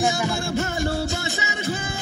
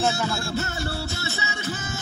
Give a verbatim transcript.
ভালোবাসার